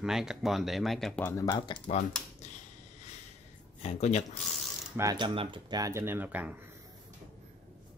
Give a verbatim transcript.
máy carbon, để máy carbon để báo carbon, hàng của Nhật, ba trăm năm mươi k cho nên là cần